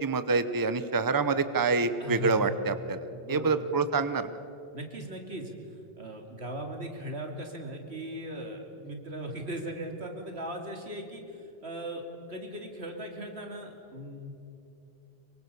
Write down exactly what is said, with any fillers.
ती मजा येते आणि शहरामध्ये काय एक वेगळं वाटते आपल्याला? हे बद्दल थोडं सांगणार का? नक्कीच, नक्कीच. अ, गावामध्ये खेळल्यावर कसं आहे ना, की अ, मित्र वगैरे सगळे असतात ना, तर गावाची अशी आहे, की अ, कधी-कधी खेळता-खेळता ना